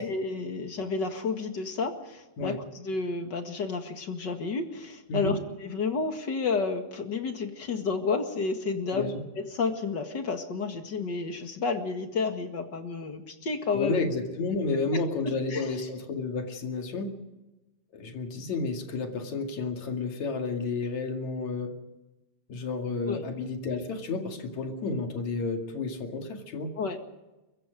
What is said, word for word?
Et j'avais la phobie de ça, à Ouais. cause de, bah, déjà de l'infection que j'avais eue. Mmh Alors mh. j'avais vraiment fait, heu, p limite une crise d'angoisse et c'est une Bien dame sûr. médecin qui me l'a fait parce que moi j'ai dit: «Mais je sais pas, le militaire il va pas me piquer quand même?» Voilà, exactement. Non, mais même moi, quand j'allais dans les centres de vaccination, heu, je me disais: «Mais est-ce que la personne qui est en train de le faire là, il est réellement, heu, genre, heu, Ouais. habilité à le faire?» tu vois? Parce que pour le coup, on entendait, heu, tout et son contraire, tu vois? Ouais.